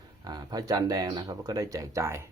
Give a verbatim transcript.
พระจันทร์แดงนะครับก็ได้แจกจ่าย